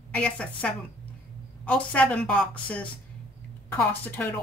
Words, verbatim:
I guess that's seven, all seven boxes cost a total